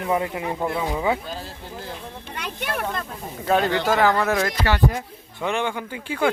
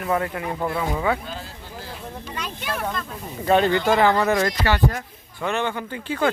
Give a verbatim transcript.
বাড়িটা নিয়ে প্রোগ্রাম হবে গাড়ি ভিতরে আমাদের রোহিতকা আছে। সৌরভ এখন তুই কি করছিস?